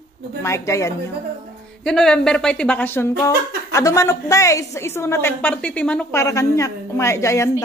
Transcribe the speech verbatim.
Mike Dayan nyo. Yung November pa iti bakasyon ko. Ado manok da, isunat ang party ti manok para kanyak. Mike Dayan da.